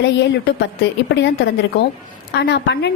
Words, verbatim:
ஏழு டு பத்து இப்படி தான் திறந்திருக்கும். ஆனால் பன்னெண்டு